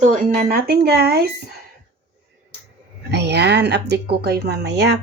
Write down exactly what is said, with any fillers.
Lutuin na natin guys. Ayan, update ko kayo mamaya.